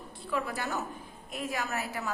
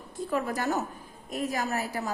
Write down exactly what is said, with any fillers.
কি করব জানো, এই যে আমরা এটা